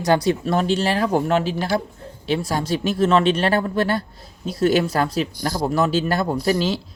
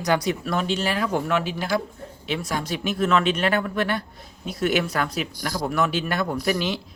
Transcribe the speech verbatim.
สามสิบนอนดินแล้วนะครับผมนอนดินนะครับ เอ็ม สามสิบนี่คือนอนดินแล้วนะครับเพื่อนๆนะนี่คือ เอ็ม สามสิบนะครับผมนอนดินนะครับผมเส้นนี้